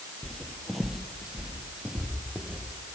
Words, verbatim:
(no speech)